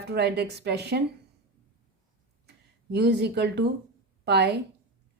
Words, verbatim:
to write the expression u is equal to pi